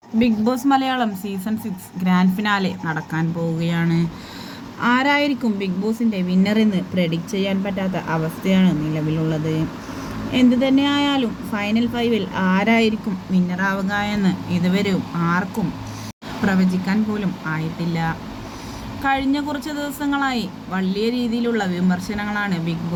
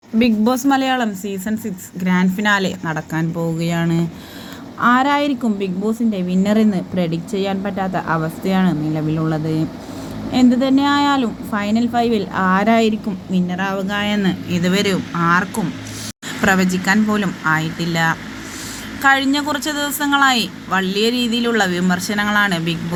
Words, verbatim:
Big boss Malayalam season six grand finale നടക്കാൻ പോവുകയാണ്. ആരായിരിക്കും ബിഗ് ബോസിൻ്റെ വിന്നറെന്ന് പ്രെഡിക്റ്റ് ചെയ്യാൻ പറ്റാത്ത അവസ്ഥയാണ് നിലവിലുള്ളത്. എന്തു തന്നെയായാലും ഫൈനൽ ഫൈവിൽ ആരായിരിക്കും വിന്നറാവുക എന്ന് ഇതുവരെയും ആർക്കും പ്രവചിക്കാൻ പോലും ആയിട്ടില്ല. കഴിഞ്ഞ കുറച്ച് ദിവസങ്ങളായി വലിയ രീതിയിലുള്ള വിമർശനങ്ങളാണ് ബിഗ് ബോസ്